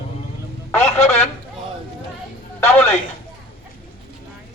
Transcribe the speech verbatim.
O seven double eight